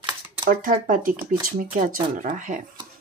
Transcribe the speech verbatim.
और third party के बीच में क्या चल रहा है।